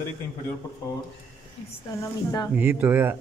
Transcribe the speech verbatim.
Inferior, por favor. Está en la mitad. Mijito, vea.